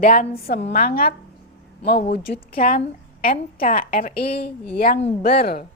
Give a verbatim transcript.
dan semangat mewujudkan N K R I yang ber